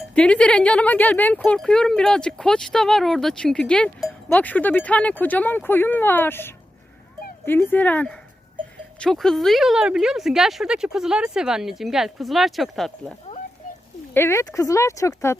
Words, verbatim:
Deniz Eren yanıma gel, ben korkuyorum birazcık. Koç da var orada çünkü, gel. Bak şurada bir tane kocaman koyun var. Deniz Eren. Çok hızlı yiyorlar biliyor musun? Gel şuradaki kuzuları sev anneciğim, gel. Kuzular çok tatlı. Evet, kuzular çok tatlı.